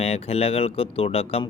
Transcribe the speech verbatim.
മേഖലകൾക്ക് തുടക്കം